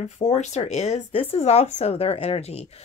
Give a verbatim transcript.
Enforcer is, this is also their energy.